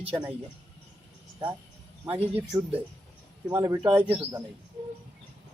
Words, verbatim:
इच्छा नाही आहे. काय माझी जीभ शुद्ध आहे, ती मला विटाळायची सुद्धा नाही.